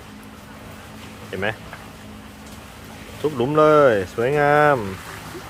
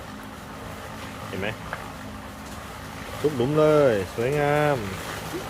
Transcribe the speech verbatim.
เห็นไหมทุบหลุมเลยสวยงาม